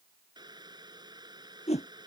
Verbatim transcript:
(no speech)